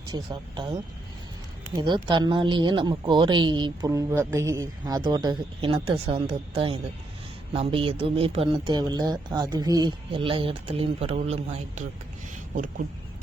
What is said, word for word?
வச்சு சாப்பிட்டா. இது தன்னாலேயே நம்ம கோரை புல் வகை அதோட இனத்தை சார்ந்தது தான் இது. நம்ம எதுவுமே பண்ண தேவையில்லை, அதுவே எல்லா இடத்துலையும் பரவலும் ஆயிட்டுருக்கு. ஒரு குட்டி